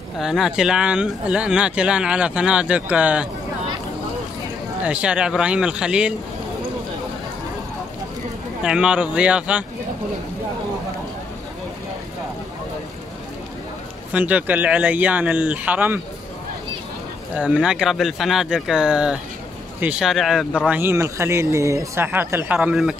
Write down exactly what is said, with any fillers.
نأتي الآن نأتي الآن على فنادق شارع إبراهيم الخليل، إعمار الضيافة، فندق العليان الحرم، من أقرب الفنادق في شارع إبراهيم الخليل لساحات الحرم المكي.